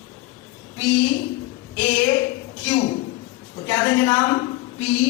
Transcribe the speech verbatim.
P A Q, तो क्या देंगे नाम, पी